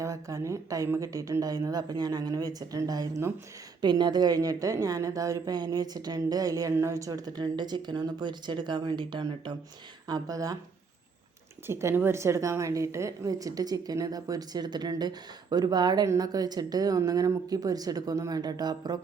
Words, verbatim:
വെക്കാൻ ടൈം കിട്ടിയിട്ടുണ്ടായിരുന്നത്. അപ്പോൾ ഞാൻ അങ്ങനെ വെച്ചിട്ടുണ്ടായിരുന്നു. പിന്നെ അത് കഴിഞ്ഞിട്ട് ഞാനിതാ ഒരു പാൻ വെച്ചിട്ടുണ്ട്. അതിൽ എണ്ണ ഒഴിച്ച് കൊടുത്തിട്ടുണ്ട്. ചിക്കനൊന്ന് പൊരിച്ചെടുക്കാൻ വേണ്ടിയിട്ടാണ് കേട്ടോ. അപ്പോൾ അതാ ചിക്കൻ പൊരിച്ചെടുക്കാൻ വേണ്ടിയിട്ട് വെച്ചിട്ട് ചിക്കൻ ഇതാ പൊരിച്ചെടുത്തിട്ടുണ്ട്. ഒരുപാട് എണ്ണ ഒക്കെ വെച്ചിട്ട് ഒന്നിങ്ങനെ മുക്കി പൊരിച്ചെടുക്കുകയൊന്നും വേണ്ട കേട്ടോ. അപ്പുറം